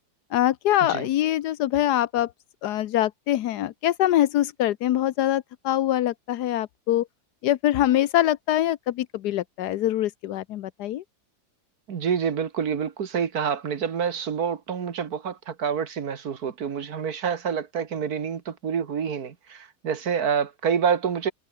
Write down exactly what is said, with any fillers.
अ, क्या जी। ये जो सुबह आप आप अ, जागते हैं, कैसा महसूस करते हैं? बहुत ज़्यादा थका हुआ लगता है आपको या फिर हमेशा लगता है या कभी-कभी लगता है? ज़रूर इसके बारे में बताइए। जी, जी, बिल्कुल, ये बिल्कुल सही कहा आपने। जब मैं सुबह उठता हूँ, मुझे बहुत थकावट-सी महसूस होती है। मुझे हमेशा ऐसा लगता है कि मेरी नींद तो पूरी हुई ही नहीं। जैसे अ, कई बार तो मुझे